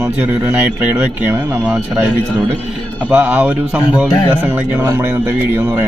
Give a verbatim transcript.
ചെറിയൊരു night ride വെക്കുകയാണ് നമ്മൾ ചെറായി ബീച്ചിലോട്ട്. അപ്പോൾ ആ ഒരു സംഭവ വ്യത്യാസങ്ങളൊക്കെയാണ് നമ്മുടെ ഇന്നത്തെ വീഡിയോ എന്ന് പറയുന്നത്.